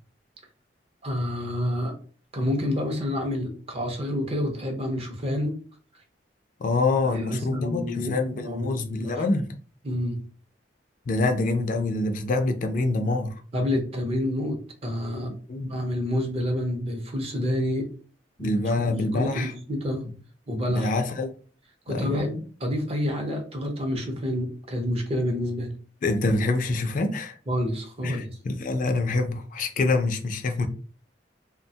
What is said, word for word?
آه كان ممكن بقى مثلا اعمل كعصاير وكده، كنت بحب اعمل شوفان. اه المشروب مثلا. دوت شوفان بالموز باللبن. مم. ده لا ده جامد قوي ده ده بس ده قبل التمرين دمار. قبل التمرين موت. آه بعمل موز بلبن بفول سوداني، بالب- سكر بالبلح. بسيطة وبلح. بالعسل. كنت ايوه. بحب أضيف أي حاجة تغطي طعم الشوفان، كانت مشكلة بالنسبة لي. انت ما بتحبش الشوفان؟ خالص خالص. لا لا انا بحبه عشان كده مش مش هاكل.